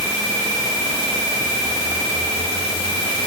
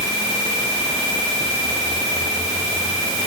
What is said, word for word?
(no speech)